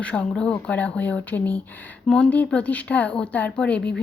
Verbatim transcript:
সংগ্রহ করা হয়ে ওঠেনি। মন্দির প্রতিষ্ঠা ও তারপরে বিভিন্ন